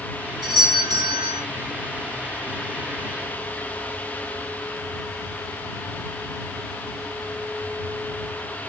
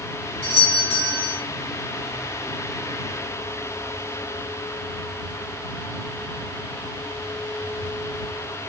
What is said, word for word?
(no speech)